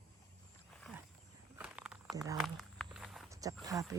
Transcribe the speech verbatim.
เดี๋ยวเราจะพาไป